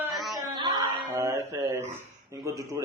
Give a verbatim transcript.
ఇంకో జుట్టు